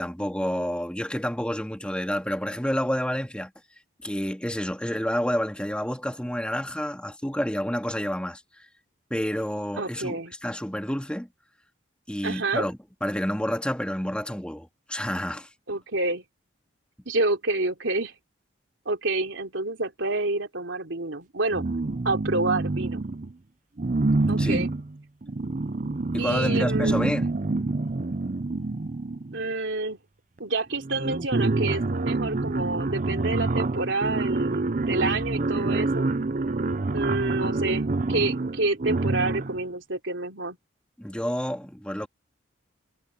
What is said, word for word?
tampoco, yo es que tampoco soy mucho de tal, pero por ejemplo el agua de Valencia, que es eso, es el agua de Valencia lleva vodka, zumo de naranja, azúcar y alguna cosa lleva más, pero Ok. eso está súper dulce y Ajá. claro, parece que no emborracha, pero emborracha un huevo. O sea, Ok. Yo, ok, ok. Ok, entonces se puede ir a tomar vino. Bueno, a probar vino. Ok. sí. ¿Y cuándo Y tendrías pensado venir? mm, mm, ya que usted menciona que es mejor como depende de la temporada del, del año y todo eso, mm, no sé, ¿qué, qué temporada recomienda usted que es mejor? Yo, pues lo